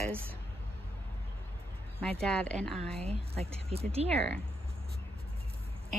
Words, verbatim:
My dad and I like to feed the deer.